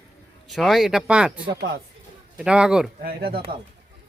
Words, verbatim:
ছয়, এটা পাঁচ, এটা পাঁচ, এটা আগর, হ্যাঁ এটা দাতাল।